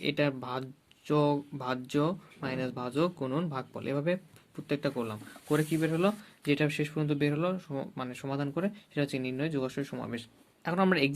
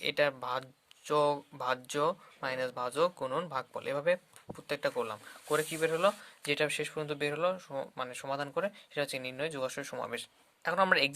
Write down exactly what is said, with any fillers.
এটা ভাজ্য ভাজ্য মাইনাস ভাজক গুণন ভাগফল, এভাবে প্রত্যেকটা করলাম, করে কি বের হলো, যেটা শেষ পর্যন্ত বের হলো মানে সমাধান করে সেটা হচ্ছে নির্ণয় যোগাশ্রয় সমাবেশ। এখন আমরা